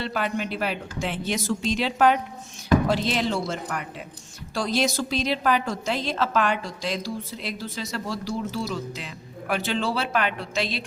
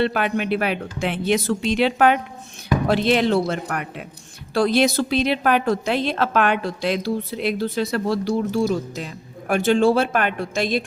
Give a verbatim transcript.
Part में divide होते हैं, ये सुपीरियर पार्ट और ये लोअर पार्ट है। तो ये सुपीरियर पार्ट होता है ये अपार्ट होता है, दूसरे एक दूसरे से बहुत दूर दूर होते हैं, और जो लोअर पार्ट होता है ये